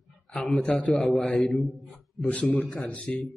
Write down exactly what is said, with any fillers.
عقمتاتو أواهدو بسمور كالسي